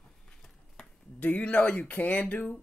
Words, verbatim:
Do you know you can do